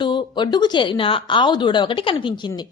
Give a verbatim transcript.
చుట్టూ ఒడ్డుకు చేరిన ఆవు దూడ ఒకటి కనిపించింది.